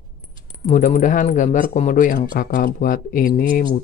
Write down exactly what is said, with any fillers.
Mudah-mudahan gambar komodo yang kakak buat ini mudah